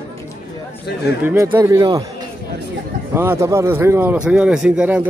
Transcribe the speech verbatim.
En primer término van a tapar de desayuno a los señores integrantes.